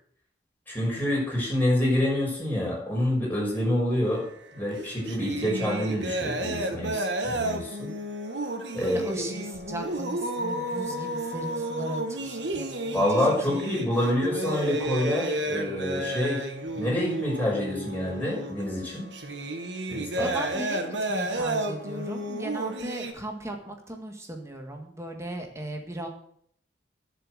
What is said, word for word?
Çünkü kışın denize giremiyorsun ya, onun bir özlemi oluyor. Garip bir şekilde bir ihtiyaç haline de düşüyor deniz mevs mevzusu. Ya o Ee, şiz çantanın buz gibi serin sulara atıp Vallahi çok iyi bulabiliyorsan öyle koylar. Ee, şey, nereye gitmeyi tercih ediyorsun genelde deniz için? Deniz Ya tatili. ben nereye gitmeyi tercih ediyorum? Genelde kamp yapmaktan hoşlanıyorum. Böyle e, bir